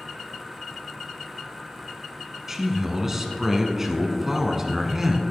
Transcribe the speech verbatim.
She held a spray of jeweled flowers in her hand.